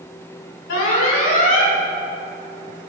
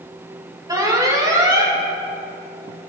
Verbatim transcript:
(no speech)